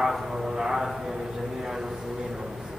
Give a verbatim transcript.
والعافية لجميع المسلمين والمسلمين.